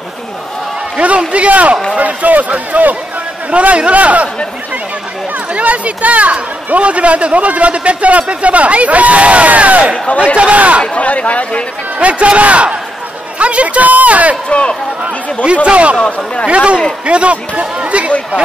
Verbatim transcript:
계속 움직여! 사진 줘! 사진 줘! 일어나! 일어나! 가져갈 수 있다! 넘어지면 안 돼! 넘어지면 안 돼! 백 잡아! 백 잡아! 나이스! 백 잡아! 가만히 가야지. 백 잡아! 삼십 초! 일 초! 계속! 계속! 움직여!